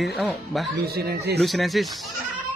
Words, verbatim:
Oh, bah. Lusinensis. Lusinensis.